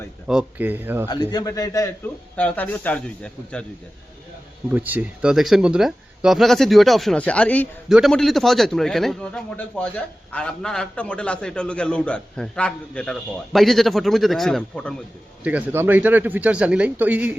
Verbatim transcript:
ওকে আর lithium battery এটা একটু তাড়াতাড়িও charge হয়ে যায়, ফুল চার্জ হয়ে যায়। বুঝছি। তো দেখছেন বন্ধুরা, তো আপনার কাছে দুইটা অপশন আছে, আর এই দুইটা মডেলই তো পাওয়া যায় তোমরা এখানে? দুইটা মডেল পাওয়া যায়, আর আপনার আরেকটা মডেল আছে, এটা হলো লোডার ট্রাক যেটা পাওয়া যায় বাইরে, যেটা ফটোর মধ্যে দেখছিলাম ফটোর মধ্যে। ঠিক আছে, তো আমরা এটারও একটু ফিচারস জানিলাই। তো এই